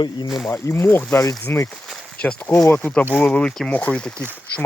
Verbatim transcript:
І нема. І мох навіть зник. Частково тут були великі мохові такі шматки.